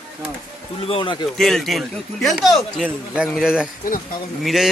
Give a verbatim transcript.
তুলবেও না কেউ তেল তেল তেল তো তেল দেখ মিরাজ মিরাজ